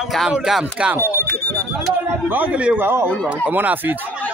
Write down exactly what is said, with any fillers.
Cam, cam, cam. Comment on a fait?